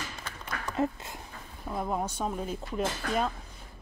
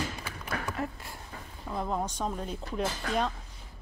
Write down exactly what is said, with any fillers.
Hop. On va voir ensemble les couleurs qu'il y a.